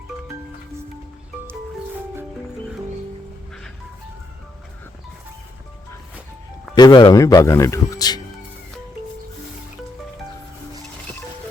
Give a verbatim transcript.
এবার আমি বাগানে ঢুকছি।